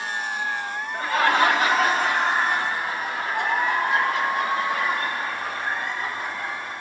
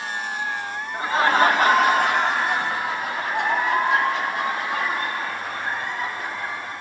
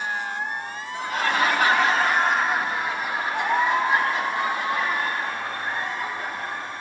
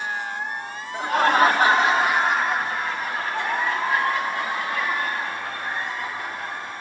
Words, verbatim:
(no speech)